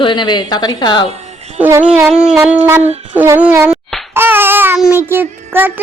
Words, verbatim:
ধরে নেবে, তাড়াতাড়ি খাও। আমি কি